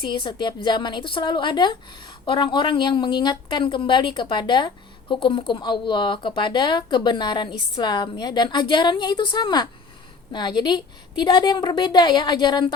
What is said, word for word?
setiap zaman itu selalu ada orang-orang yang mengingatkan kembali kepada hukum-hukum Allah, kepada kebenaran Islam ya, dan ajarannya itu sama. Nah, jadi tidak ada yang berbeda ya ajaran